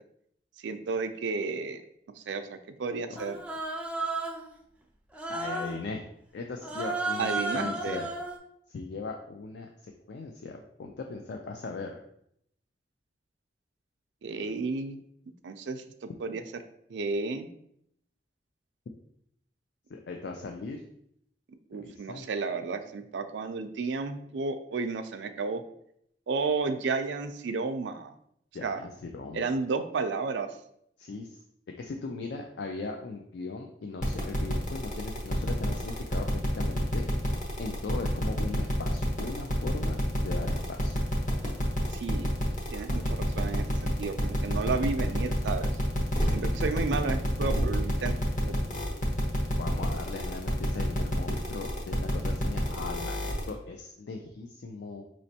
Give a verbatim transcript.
Siento de que, no sé, o sea, ¿qué podría ser? Ah, Ay, ah, adiviné. Esta sí lleva una ¿Adivinaste? secuencia. ah. Sí lleva una secuencia. Ponte a pensar, vas a ver. Ok, entonces esto podría ser que, Sí, ahí te va a salir. uf, no Piensa. sé, la verdad que se me estaba acabando el tiempo. Uy, no, se me acabó. Oh, Giant Siroma. O sea, Giant Siroma. eran dos palabras. Sí, s- es que si tú miras, había un guión y no sé, el dibujo no tiene, no suele tener significado prácticamente en todo, es como un espacio, una forma de dar espacio. Sí, tienes mucha razón en ese sentido, como que no la vi venir, ¿sabes? Siento que soy muy malo en este juego, pero lo intento. Vamos a darle nuevamente ese el monstruo de la contraseña. ¡Hala! Esto es lejísimo.